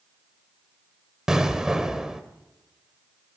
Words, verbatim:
(no speech)